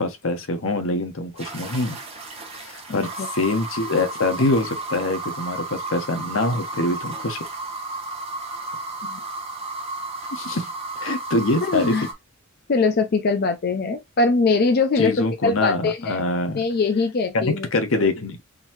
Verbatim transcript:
पास पैसे हों लेकिन तुम खुश नहीं हो। और सेम चीज ऐसा भी हो सकता है कि तुम्हारे पास पैसा ना हो फिर भी तुम खुश हो। तो ये सारी फिलोसॉफिकल बातें हैं, पर मेरी जो चीजों को फिलोसॉफिकल ना बातें हैं मैं यही कहती कनेक्ट हूँ। करके देखनी।